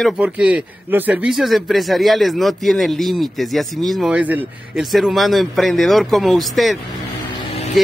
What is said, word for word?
Pero porque los servicios empresariales no tienen límites y asimismo es el, el ser humano emprendedor como usted